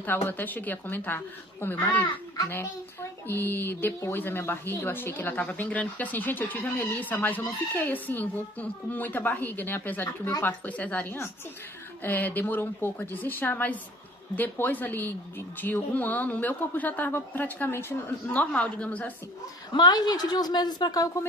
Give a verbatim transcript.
Eu até cheguei a comentar com meu marido, né? E depois a minha barriga, eu achei que ela tava bem grande. Porque assim, gente, eu tive a Melissa, mas eu não fiquei assim, com, com muita barriga, né? Apesar de que o meu parto foi cesariano. É, demorou um pouco a desinchar, mas depois ali de, de um ano, o meu corpo já tava praticamente normal, digamos assim. Mas, gente, de uns meses pra cá eu comecei